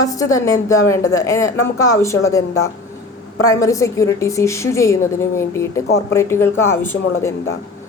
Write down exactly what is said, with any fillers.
first തന്നെ എന്താ വേണ്ടത്, നമുക്ക് ആവശ്യമുള്ളത് എന്താ, പ്രൈമറി സെക്യൂരിറ്റീസ് ഇഷ്യൂ ചെയ്യുന്നതിന് വേണ്ടിയിട്ട് കോർപ്പറേറ്റുകൾക്ക് ആവശ്യമുള്ളത് എന്താ,